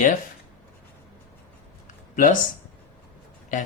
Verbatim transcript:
f plus